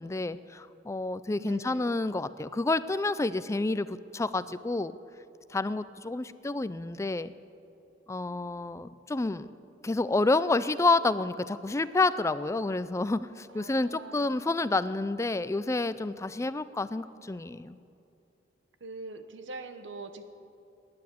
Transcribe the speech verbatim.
근데 어 되게 괜찮은 것 같아요. 그걸 뜨면서 이제 재미를 붙여 가지고 다른 것도 쪼금씩 뜨고 있는데 어 좀 계속 어려운 걸 시도하다 보니까 자꾸 실패하더라고요. 그래서 요새는 쪼끔 손을 놨는데 요새 좀 '다시 해 볼까.' 생각 중이에요. 그 디자인도 직